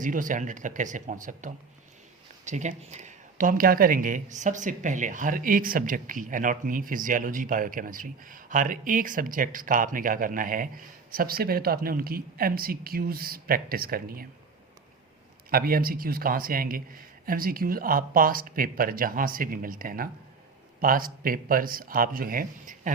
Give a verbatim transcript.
Zero से hundred तक कैसे पहुंच सकता हूं। ठीक है, तो हम क्या करेंगे, सबसे पहले हर एक सब्जेक्ट की एनाटॉमी, फिजियोलॉजी, बायोकेमिस्ट्री, हर एक सब्जेक्ट का आपने क्या करना है, सबसे पहले तो आपने उनकी एमसीक्यूज़ प्रैक्टिस करनी है। अब ये एमसीक्यूज़ कहाँ से आएंगे, एमसीक्यूज़ आप पास्ट पेपर जहाँ से भी मिलते हैं ना, पास्ट पेपर्स आप जो है